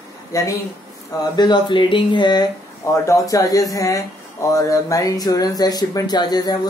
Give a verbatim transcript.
यानी bill of lading है और डॉक चार्जेस हैं और मैरिज इंश्योरेंस है, शिपमेंट चार्जेस हैं, वो